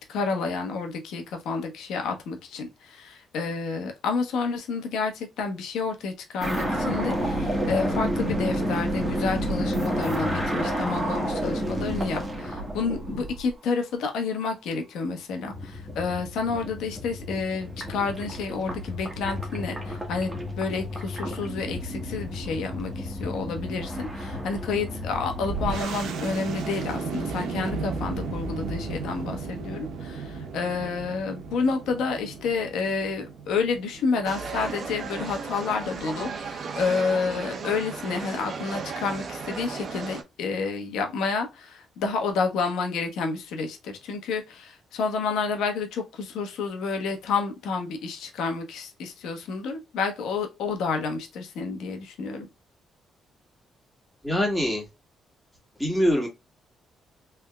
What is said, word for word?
karalayan, oradaki kafandaki şeyi atmak için. Eee, ama sonrasında gerçekten bir şey ortaya çıkarmak için de eee, farklı bir defterde güzel çalışmalarını, bitirmiş, tamamlanmış çalışmalarını yap. Bun, bu iki tarafı da ayırmak gerekiyor mesela. Eee, sen orada da işte eee, çıkardığın şey oradaki beklentin ne? Hani böyle kusursuz ve eksiksiz bir şey yapmak istiyor olabilirsin. Hani kayıt a- alıp almaman önemli değil aslında. Sen kendi kafanda kurguladığın şeyden bahsediyorum. Eee, bu noktada işte eee, öyle düşünmeden sadece böyle hatalar da dolu. Eee, öylesine hani aklından çıkarmak istediğin şekilde eee, yapmaya daha odaklanman gereken bir süreçtir. Çünkü son zamanlarda belki de çok kusursuz böyle tam tam bir iş çıkarmak is- istiyorsundur. Belki o, o darlamıştır seni diye düşünüyorum. Yani bilmiyorum.